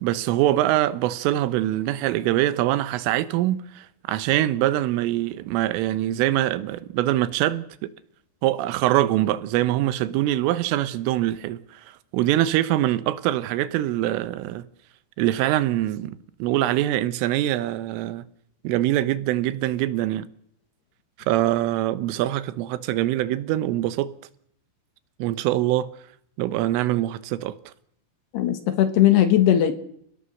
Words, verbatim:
بس هو بقى بص لها بالناحية الإيجابية، طب أنا هساعدهم عشان بدل ما, ي... ما يعني زي ما بدل ما تشد، هو أخرجهم بقى زي ما هم شدوني للوحش أنا شدهم للحلو. ودي أنا شايفها من أكتر الحاجات ال- اللي فعلا نقول عليها إنسانية جميلة جدا جدا جدا يعني. فبصراحة كانت محادثة جميلة جدا وانبسطت، وإن شاء الله نبقى نعمل محادثات أكتر. انا استفدت منها جدا، لان